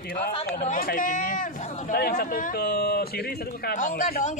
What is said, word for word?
Kira kalau berapa kayak gini, kita yang satu ke kiri, satu ke kanan. Oh enggak dong.